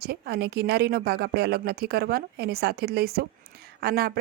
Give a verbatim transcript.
છે અને કિનારીનો ભાગ આપણે અલગ નથી કરવાનો, એને સાથે જ લઈશું. આના આપણે